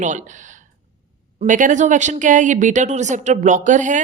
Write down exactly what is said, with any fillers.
Mechanism of action क्या है? ये बीटा टू रिसेप्टर ब्लॉकर है